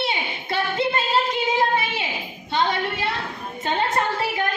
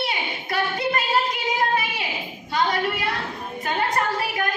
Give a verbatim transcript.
कधी मेहनत केलेला नाहीये. हालेलुया. चला चालतंय गाडी